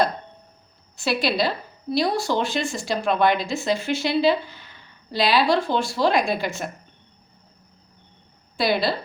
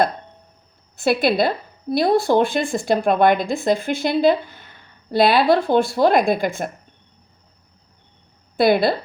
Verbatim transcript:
Second, new social system provided sufficient labor force for agriculture. Third,